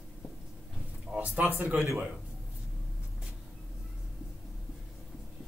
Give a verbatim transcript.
हस्ताक्षर कहिले भयो?